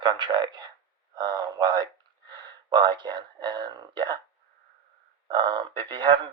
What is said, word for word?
contract uh, while I while I can. And yeah, um, if you haven't